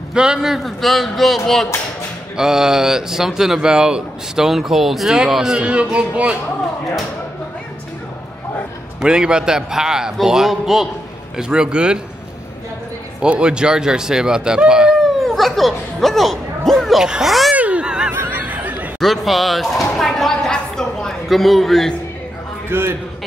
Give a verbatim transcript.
What? Uh, something about Stone Cold Steve Austin. What do you think about that pie, boy? It's real good? What would Jar Jar say about that pie? That's a, that's a good pie. Good pie. Oh my God, that's the one. Good movie. Good.